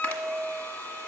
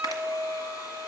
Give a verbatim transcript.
(no speech)